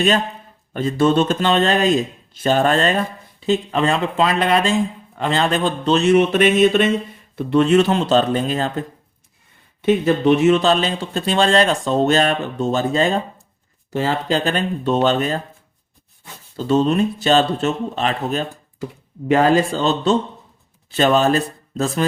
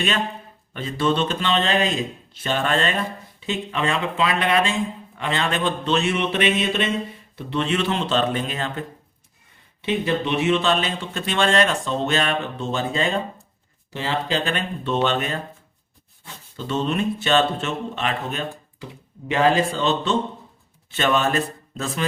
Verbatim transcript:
ठीक है। अब ये दो दो कितना हो जाएगा, ये चार आ जाएगा। ठीक, अब यहाँ पे पॉइंट लगा देंगे। अब यहाँ देखो दो जीरो उतरेंगे उतरेंगे तो दो जीरो तो हम उतार लेंगे यहाँ पे। ठीक, जब दो जीरो उतार लेंगे तो कितनी बार जाएगा, सौ हो गया, दो बार ही जाएगा। तो यहाँ पे क्या करेंगे, दो बार गया तो दो दूनी चार, दो चौकू आठ हो गया। तो बयालीस और दो चवालीस, दस में